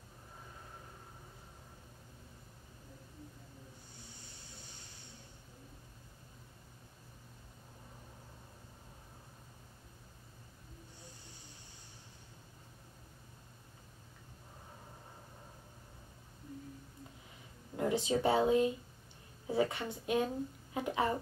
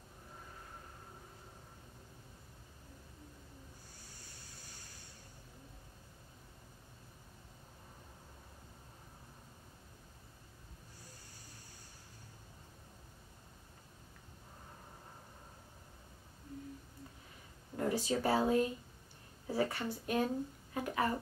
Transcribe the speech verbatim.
Notice your belly as it comes in and out.